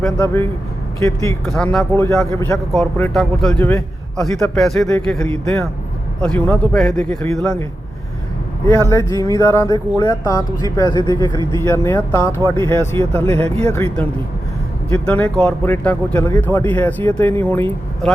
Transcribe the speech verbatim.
ਪੈਂਦਾ ਵੀ ਖੇਤੀ ਕਿਸਾਨਾਂ ਕੋਲ ਜਾ ਕੇ ਬੇਸ਼ੱਕ ਕਾਰਪੋਰੇਟਾਂ ਕੋਲ ਚਲ ਜਾਵੇ, ਅਸੀਂ ਤਾਂ ਪੈਸੇ ਦੇ ਕੇ ਖਰੀਦਦੇ ਹਾਂ, ਅਸੀਂ ਉਹਨਾਂ ਤੋਂ ਪੈਸੇ ਦੇ ਕੇ ਖਰੀਦ ਲਾਂਗੇ। ਇਹ ਹਲੇ ਜ਼ਿਮੀਂਦਾਰਾਂ ਦੇ ਕੋਲ ਆ ਤਾਂ ਤੁਸੀਂ ਪੈਸੇ ਦੇ ਕੇ ਖਰੀਦੀ ਜਾਂਦੇ ਆ, ਤਾਂ ਤੁਹਾਡੀ ਹੈਸੀਅਤ ਹਲੇ ਹੈਗੀ ਆ ਖਰੀਦਣ ਦੀ। ਜਿੱਦਣ ਇਹ ਕਾਰਪੋਰੇਟਾਂ ਕੋਲ ਚੱਲ ਗਏ ਤੁਹਾਡੀ ਹੈਸੀਅਤ ਹੀ ਨਹੀਂ ਹੋਣੀ।